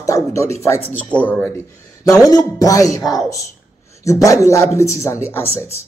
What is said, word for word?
after we done the fight this quarrel already. Now, when you buy a house, you buy the liabilities and the assets.